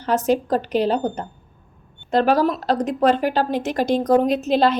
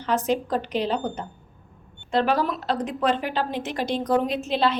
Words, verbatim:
हा shape cut केलेला होता. तर बघा मग अगदी परफेक्ट आपण इथे कटिंग करून घेतलेला आहे.